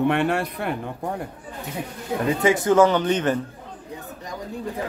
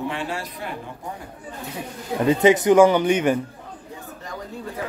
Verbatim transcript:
My nice friend, no problem. If it takes too long, I'm leaving. Yes, I will leave with her.